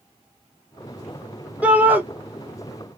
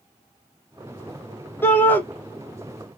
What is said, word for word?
Philip!